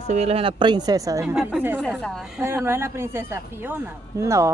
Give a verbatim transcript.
Se ve la princesa. princesa. Pero no es la princesa Fiona. No.